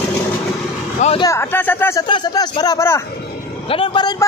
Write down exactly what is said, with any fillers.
Oke, atas, atas, atas, atas. Parah, parah. Kanan, parahin, Pak.